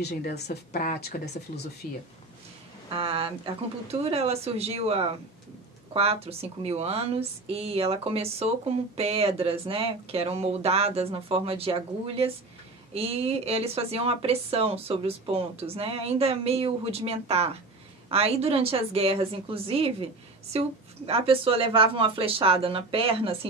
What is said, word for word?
origem dessa prática, dessa filosofia? A acupuntura, ela surgiu há quatro, cinco mil anos e ela começou como pedras, né, que eram moldadas na forma de agulhas e eles faziam a pressão sobre os pontos, né, ainda meio rudimentar. Aí, durante as guerras, inclusive, se o, a pessoa levava uma flechada na perna, assim,